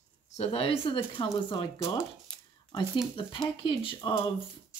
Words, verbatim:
So those are the colours I got. I think the package of